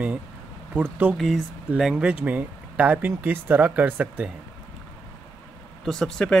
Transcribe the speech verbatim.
में पुर्तगाली लैंग्वेज में टाइपिंग किस तरह कर सकते हैं। तो सबसे पहले